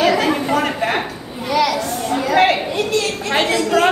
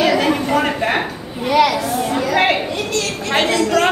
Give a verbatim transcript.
And then you want it back? Yes. Okay. I can drop